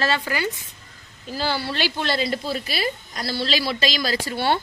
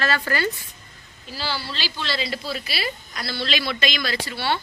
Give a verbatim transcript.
அதான் ஃப்ரெண்ட்ஸ், இன்னும் முல்லைப்பூவில் ரெண்டு பூ இருக்குது. அந்த முல்லை மொட்டையும் பறிச்சிருவோம்.